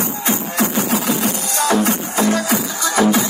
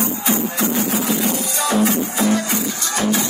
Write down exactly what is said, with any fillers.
(no speech)